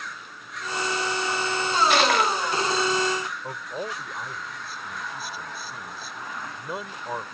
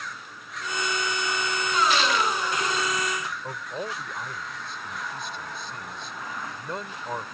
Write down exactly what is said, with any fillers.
Of all the islands in the eastern seas, none are